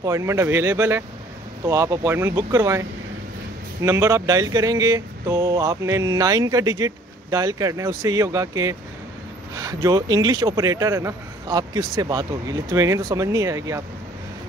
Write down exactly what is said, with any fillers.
Appointment available है, तो आप अपॉइंटमेंट बुक करवाएं। नंबर आप डायल करेंगे तो आपने नाइन का डिजिट डायल करना है। उससे ये होगा कि जो इंग्लिश ऑपरेटर है ना, आपकी उससे बात होगी। लिथुआनियन तो समझ नहीं आएगी आप